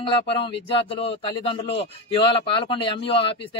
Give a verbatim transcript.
మంగళాపురం విద్యార్థులు తల్లిదండ్రులు ఇవాళ పాల్కొండ ఎంఈఓ ఆఫీస్